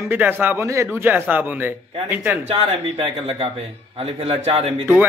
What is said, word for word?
MB दा हिसाब होंदे या दूजा हिसाब होंदे इंटरनल चार एमबी पैक लगा पे हाले फिलहाल चार एमबी